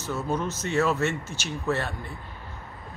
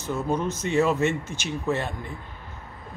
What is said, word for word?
Moruzzi e ho venticinque anni.